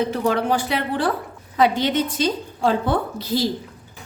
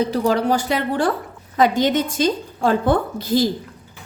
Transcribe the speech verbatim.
একটু গরম মশলার গুঁড়ো আর দিয়ে দিচ্ছি অল্প ঘি।